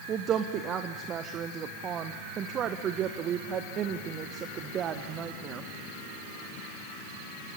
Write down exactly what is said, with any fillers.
We'll dump the Atom Smasher into the pond and try to forget that we've had anything except a bad nightmare.